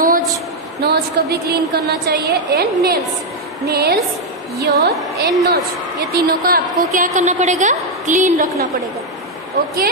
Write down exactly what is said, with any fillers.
Knows, knows को भी clean करना चाहिए। And nails, nails, year and knows, ये तीनों का आपको क्या करना पड़ेगा, क्लीन रखना पड़ेगा। ओके।